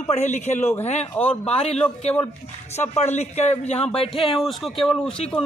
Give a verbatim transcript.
पढ़े लिखे लोग हैं और बाहरी लोग केवल सब पढ़ लिख के यहाँ बैठे हैं, उसको केवल उसी को